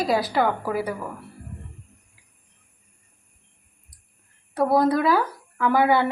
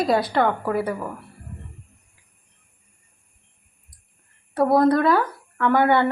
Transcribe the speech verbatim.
গ্যাসটা অফ করে দেব। তো বন্ধুরা, আমার রান্না